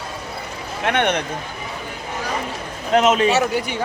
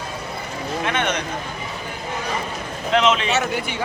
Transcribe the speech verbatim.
काय नाही झालं तू काय माऊली